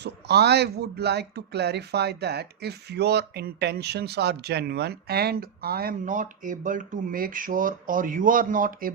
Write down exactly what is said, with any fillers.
So I would like to clarify that if your intentions are genuine and I am not able to make sure, or you are not able